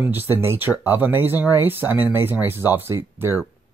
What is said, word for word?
just the nature of Amazing Race. I mean, Amazing Race is obviously, they're